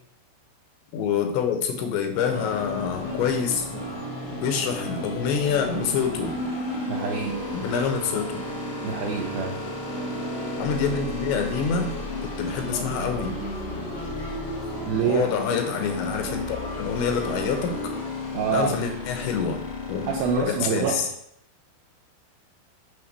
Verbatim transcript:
وطبقة صوته جايباها كويس، بيشرح الأغنية بصوته، ده حقيقي. بنغمة صوته. ده حقيقي فعلا. عمرو دياب ليه أغنية قديمة كنت بحب أسمعها قوي، اللي هي وأقعد أعيط عليها. عارف أنت الأغنية اللي تعيطك؟ لا، اه، خليها حلوة، حسن من غير الاسمر ده. إحساس.